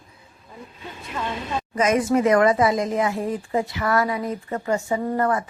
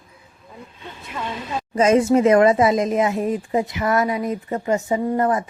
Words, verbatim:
आणि खूप छान. गाईज मी देवळात आलेली आहे. इतकं छान आणि इतकं प्रसन्न वातावरण